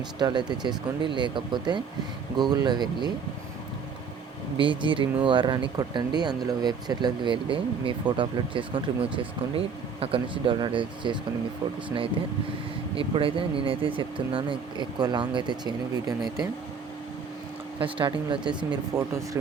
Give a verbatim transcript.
Install అయితే చేసుకోండి. లేకపోతే గూగుల్లో వెళ్ళి బీజీ రిమూవర్ అని కొట్టండి. అందులో వెబ్సైట్లోకి వెళ్ళి మీ ఫోటో అప్లోడ్ చేసుకొని రిమూవ్ చేసుకోండి. అక్కడ నుంచి డౌన్లోడ్ అయితే చేసుకోండి మీ ఫొటోస్ని అయితే. ఇప్పుడైతే నేనైతే చెప్తున్నాను, ఎక్కువ లాంగ్ అయితే చేయను వీడియోని అయితే. ఫస్ట్ స్టార్టింగ్లో వచ్చేసి మీరు ఫొటోస్